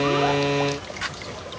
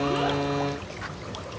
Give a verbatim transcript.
(no speech)